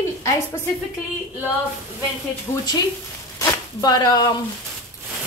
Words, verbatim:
I specifically love vintage Gucci, but um